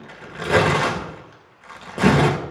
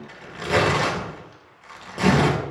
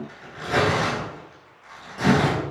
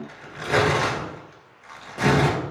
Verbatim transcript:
(no speech)